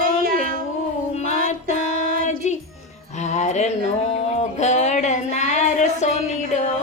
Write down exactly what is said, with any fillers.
માતાજી હારનો ઘડનાર સોનીડો